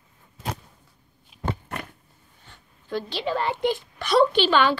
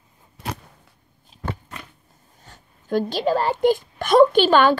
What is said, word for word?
Forget about this Pokemon